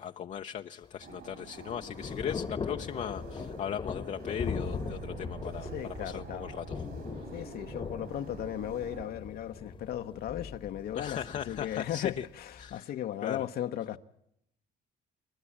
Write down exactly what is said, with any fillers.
a comer ya, que se me está haciendo tarde, si no, así que si querés, la próxima hablamos de otra peli o de otro tema para, sí, para claro, pasar un claro. poco el rato. Sí, sí, yo por lo pronto también me voy a ir a ver Milagros Inesperados otra vez, ya que me dio ganas, así que, sí, así que bueno, claro. hablamos en otra ocasión.